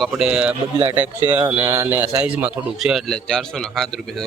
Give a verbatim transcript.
આપણે બદલા ટાઈપ છે અને આને સાઈઝમાં થોડુંક છે એટલે ચારસો ને સાત રૂપિયા